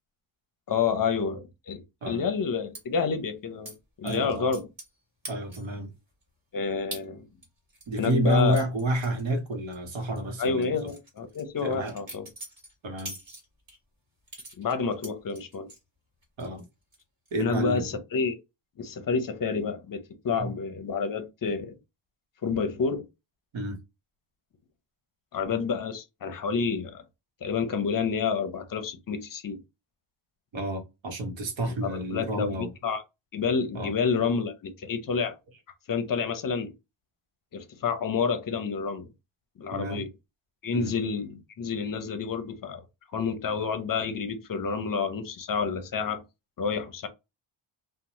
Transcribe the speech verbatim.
اه ايوه، اللي هي اه. ال- اتجاه ليبيا كده، اللي هي ايوه اه. الغرب. ايوه تمام. آه، دي هناك في بقى بقى. وا- واحة هناك ولا صحراء بس ايوه ولا ايه هي بالظبط؟ آه، هي سيوه هي واحد واحة. على طول. تمام. بعد ما تروح كده بشويه. اه. ايه هناك بقى بقى ال... السفاري، السفاري سفاري بقى بتطلع ب- بعربيات اربعة باي اربعة. مم. عربيات بقى س- يعني حوالي آه، تقريبا كان بيقول ان هي اربعة آلاف وستمية سي سي. اه عشان تستحمل العربيات لو الرملة و... بيطلع جبال اه. جبال رمله، يعني تلاقيه طالع حرفيا، طالع مثلا ارتفاع عماره كده من الرمل تمام. بالعربيه. مم. ينزل ينزل النزله دي برضه، فالحوار ممتع، ويقعد بقى يجري بيك في الرمله نص ساعه ولا ساعه رايح وساعه.